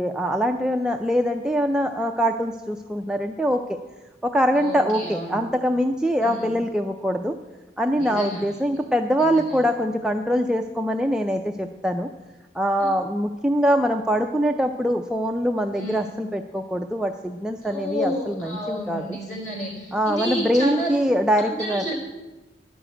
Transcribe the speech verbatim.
అలాంటివి ఏమన్నా లేదంటే ఏమన్నా కార్టూన్స్ చూసుకుంటున్నారంటే ఓకే, ఒక అరగంట ఓకే, అంతకు మించి ఆ పిల్లలకి ఇవ్వకూడదు అని నా ఉద్దేశం. ఇంకా పెద్దవాళ్ళకి కూడా కొంచెం కంట్రోల్ చేసుకోమని నేనైతే చెప్తాను. ముఖ్యంగా మనం పడుకునేటప్పుడు ఫోన్లు మన దగ్గర అస్సలు పెట్టుకోకూడదు. వాటి సిగ్నల్స్ అనేవి అస్సలు ఓహ్! మంచివి అవును. కాదు. నిజంగానే. ఇది మన చాలా బ్రెయిన్‌కి డైరెక్ట్‌గా అందరూ అసలు